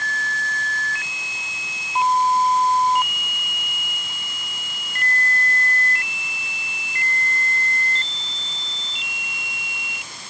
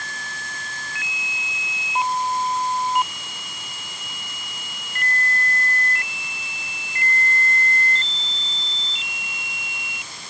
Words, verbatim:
(no speech)